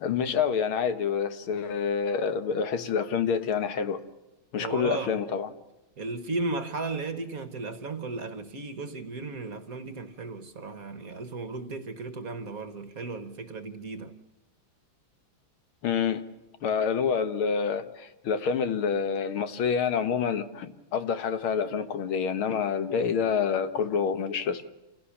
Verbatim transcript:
مش قوي يعني، عادي، بس آه، بحس الافلام ديت يعني حلوه. مش كل الافلام هو طبعا. ال- في المرحلة اللي هي دي كانت الأفلام كل أغلى، في جزء كبير من الأفلام دي كان حلو الصراحة. يعني ألف مبروك دي فكرته جامدة برضه، الحلوة الفكرة دي جديدة. امم اللي هو ال- الافلام ال- المصريه يعني عموما افضل حاجه فيها الافلام الكوميديه، انما الباقي ده كله ملوش لازمه.